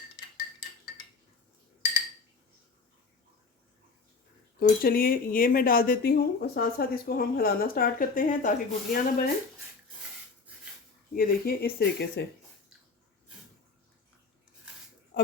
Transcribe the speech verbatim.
तो चलिए ये मैं डाल देती हूँ और साथ साथ इसको हम हिलाना स्टार्ट करते हैं ताकि गुठलियाँ ना बने। ये देखिए इस तरीके से।